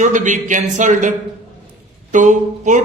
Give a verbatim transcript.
should be cancelled to put